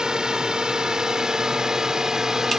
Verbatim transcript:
(no speech)